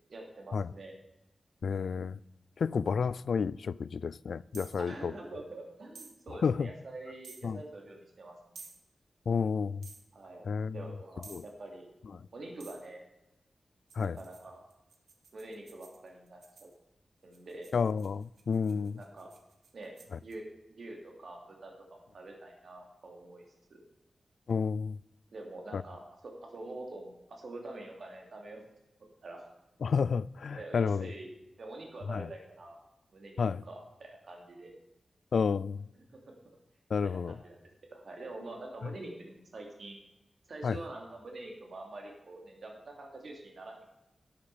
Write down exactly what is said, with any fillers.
やってまはい。すね。えー、結構バランスのいい食事ですね。野菜と。そうですね。野菜、野うん。菜取るようにしてますね。おー、はい。えでもー、すまあ、ごい。やっぱり、はい。お肉がね、なはい。かなか胸肉ばっかりになっちゃうんで、ああ、うん。なんかね、はい。牛、牛とか豚とかも食べたいなとか思いつつ、うん。でもなんはい。か、そ、遊ぼうと思う、遊ぶためにお金貯めようと思ったら、ね、なるほど。安い、で、お肉は食はい。べたいから、胸肉はい。か、みたいな感じで、うん。なるほど。みたいな感じなんですけど、はい。でもまあなんかはい。胸肉でも最近、最初はい。はなんか胸肉もあんまりこうね、ななかなかジューシーにならへん